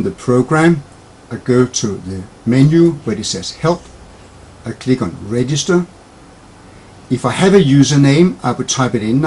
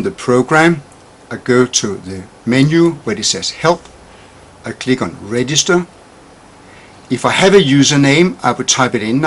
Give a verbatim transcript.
the program, I go to the menu where it says Help. I click on Register. If I have a username, I would type it in